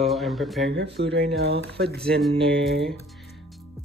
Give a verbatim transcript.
So I'm preparing her food right now for dinner.